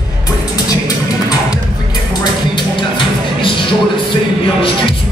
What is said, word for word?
When it change me, I'll never forget where I came from. That's because it's short and save me on the streets.